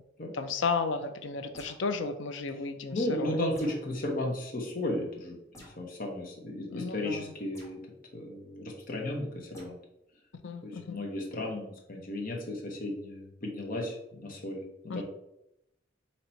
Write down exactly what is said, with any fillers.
Ну Там сало, например, это же тоже вот мы же его едим ну, в сырое. данном случае консервант с соль- это же са самый с и Ну да. исторически этот, э, распространенный консервант. Мгм, То есть мгм, многие страны, у нас какая-нибудь Венеция соседняя поднялась на соль, на м.